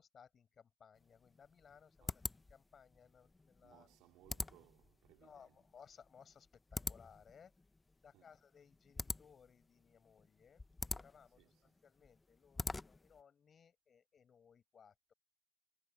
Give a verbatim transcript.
stati in campagna, quindi da Milano siamo andati in campagna nella... mossa molto no, mossa, mossa spettacolare, da casa dei genitori di mia moglie. Eravamo sostanzialmente loro, i nonni e, e noi quattro.